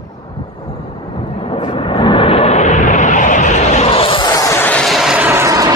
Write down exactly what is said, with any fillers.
(no speech)